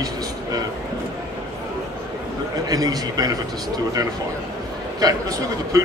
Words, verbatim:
Just, uh, an easy benefit to, to identify. Okay, let's look at the poo.